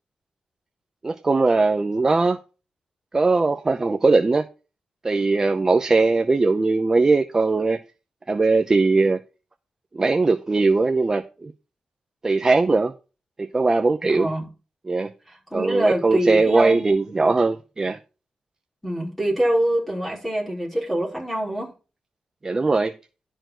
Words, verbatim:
Nói chung là nó có hoa hồng cố định á, tùy ờ, mẫu xe, ví dụ như mấy cái con ờ, a bê thì ờ, bán được nhiều á, nhưng mà tùy tháng nữa thì có ba bốn triệu. Ờ, Dạ. có nghĩa Còn mấy là con tùy xe quay theo thì nhỏ hơn. Dạ. ừ, tùy theo từng loại xe thì cái chiết khấu nó khác nhau đúng không? Dạ đúng rồi.